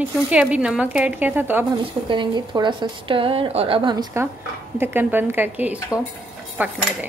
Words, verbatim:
क्योंकि अभी नमक ऐड किया था तो अब हम इसको करेंगे थोड़ा सा स्टर और अब हम इसका ढक्कन बंद करके इसको पकने देंगे।